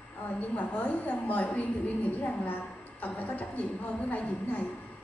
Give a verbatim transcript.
ờ, nhưng mà với mời Uyên thì Uyên nghĩ rằng là cần phải có trách nhiệm hơn với vai diễn này.